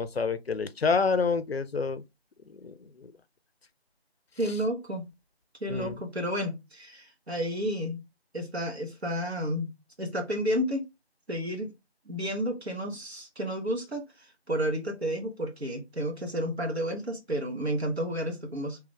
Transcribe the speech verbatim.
no sabes que le echaron, que eso... Qué loco, qué mm. loco, pero bueno, ahí está, está, está pendiente seguir viendo qué nos, qué nos gusta. Por ahorita te dejo porque tengo que hacer un par de vueltas, pero me encantó jugar esto con vos.